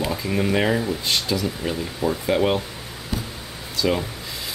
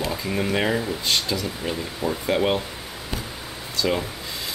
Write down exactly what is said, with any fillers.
locking them there, which doesn't really work that well. So